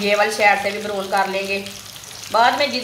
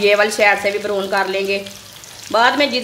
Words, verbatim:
ये वाली साइड से भी ब्राउन कर लेंगे। बाद में